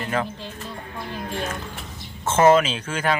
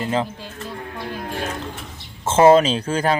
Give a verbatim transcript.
เนาะคออย่างเดียวคอนี่คือทาง